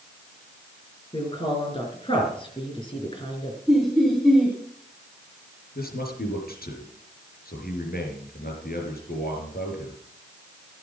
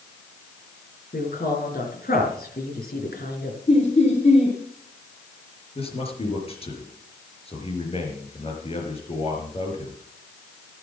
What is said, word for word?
We will call on Doctor Price for you to see the kind of This must be looked to, so he remained and let the others go on without him.